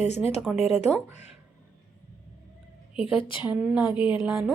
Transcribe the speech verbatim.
ಸೈಜ್ನೇ ತಗೊಂಡಿರೋದು. ಈಗ ಚೆನ್ನಾಗಿ ಎಲ್ಲಾನು